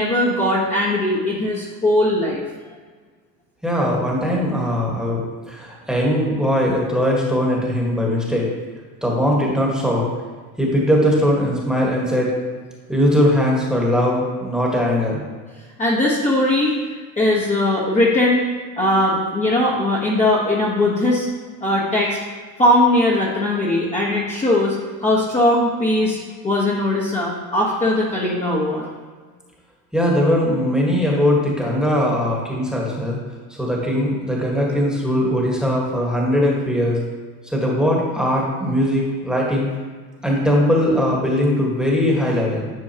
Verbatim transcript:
Never got angry in his whole life. Yeah, one time uh, a young boy threw a stone at him by mistake. The monk did not shout. He picked up the stone and smiled and said, use your hands for love, not anger. And this story is uh, written, uh, you know, uh, in the in a Buddhist uh, text found near Ratnagiri, and it shows how strong peace was in Odisha after the Kalinga War. Yeah, there were many about the Ganga uh, kings as well. So the king, the Ganga kings ruled Odisha for hundred of years. So the what art, music, writing, and temple uh, building to very high level.